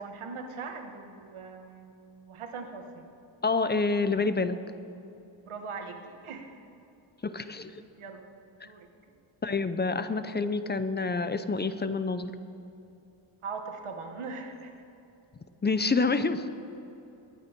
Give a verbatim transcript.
ومحمد سعد و- وحسن حسني. اه إيه اللي بالي بالك. برافو عليكي. شكرا. يلا دورك. طيب آه، احمد حلمي كان آه، اسمه ايه في فيلم الناظر؟ عاطف طبعا. ماشي تمام.